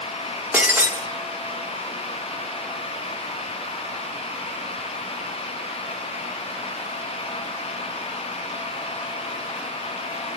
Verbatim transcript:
(no speech)